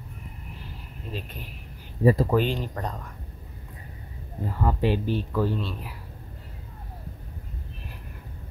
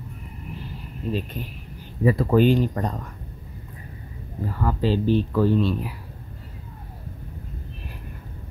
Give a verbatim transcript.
ये देखें, इधर तो कोई नहीं पड़ा हुआ, यहाँ पे भी कोई नहीं है।